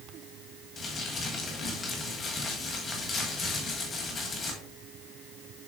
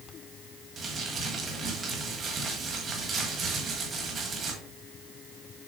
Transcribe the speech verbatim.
(no speech)